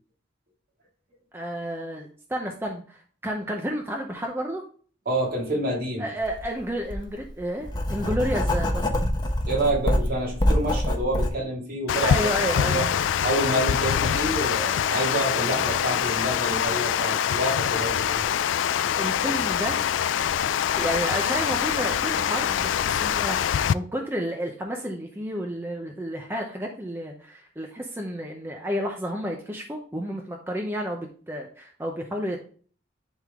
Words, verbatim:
آه استنى استنى، كان كان فيلم متعلق بالحرب برضه. اه كان فيلم آه قديم. آه انجل انجل ايه انجلوريوس باسترد. ايه رايك بقى في الفيلم؟ انا شفت له مشهد وهو بيتكلم فيه وطلع ايوه ايوه ايوه. اول ما قال الكلمه دي، عايز اعرف اللحظه بتاعته واللحظه اللي هي كانت في الواقع كده. الفيلم ده يعني عشان هو فيه فيه حرب، بس من كتر ال- الحماس اللي فيه والحاجات اللي اللي تحس ان ان اي لحظه هم يتكشفوا وهم متنكرين يعني، او بت او بيحاولوا